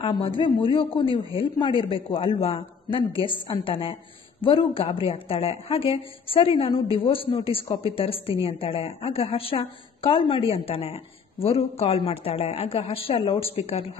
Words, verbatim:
ಆ ಮದುವೆ ಮುರಿಯೋಕ್ಕೂ ನೀವು ಹೆಲ್ಪ್ ಮಾಡಿರಬೇಕು ಅಲ್ವಾ, ನನ್ನ ಗೆಸ್ ಅಂತಾನೆ. ವರು ಗಾಬರಿ ಆಗ್ತಾಳೆ. ಹಾಗೆ ಸರಿ ನಾನು ಡಿವೋರ್ಸ್ ನೋಟಿಸ್ ಕಾಪಿ ತರಿಸ್ತೀನಿ ಅಂತಾಳೆ. ಆಗ ಹರ್ಷ ಕಾಲ್ ಮಾಡಿ ಅಂತಾನೆ. ವರು ಕಾಲ್ ಮಾಡ್ತಾಳೆ. ಆಗ ಹರ್ಷ ಲೌಡ್ ಸ್ಪೀಕರ್